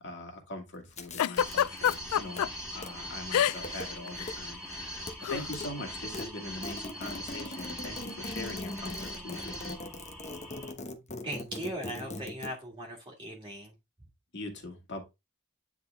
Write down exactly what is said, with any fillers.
uh, a comfort food in my culture. You know, uh, I myself have it all the time. But thank you so much. This has been an amazing conversation. Thank you for sharing your comfort food with me. Thank you, and I hope that you have a wonderful evening. You too. Bye.